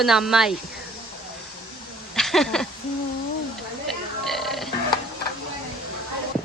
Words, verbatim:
നന്നായി.